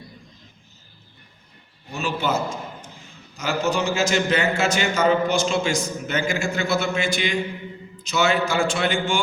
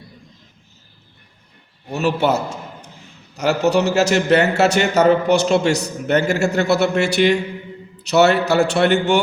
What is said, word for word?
অনুপাত। তাহলে প্রথমে কাছে ব্যাংক আছে, তারপর পোস্ট অফিস। ব্যাংকের ক্ষেত্রে কত পেয়েছি? ছয়, তাহলে ছয় লিখবো।